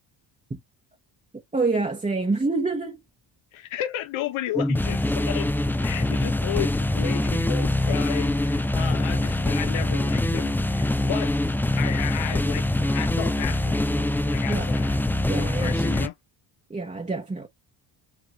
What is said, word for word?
Oh yeah, same. Nobody likes him. He's always the same old guy. Uh, I, I never liked him, but I, I, I like I felt bad. Like I was Yeah, like, oh, of course, you know. yeah, definitely.